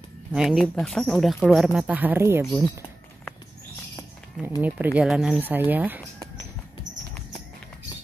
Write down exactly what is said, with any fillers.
Nah ini bahkan udah keluar matahari ya bun. Nah ini perjalanan saya